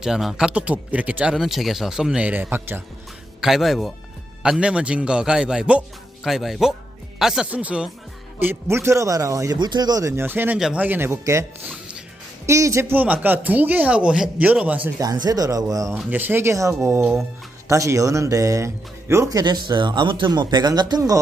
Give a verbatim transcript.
있잖아, 각도톱 이렇게 자르는 책에서 썸네일에 박자 가위바위보, 안 내면 진 거 가위바위보, 가위바위보, 아싸 승수. 이제 물 틀어봐라. 어, 이제 물 틀거든요. 새는지 한번 확인해 볼게. 이 제품 아까 두 개 하고 해, 열어봤을 때 안 새더라고요. 이제 세 개 하고 다시 여는데 요렇게 됐어요. 아무튼 뭐 배관 같은 거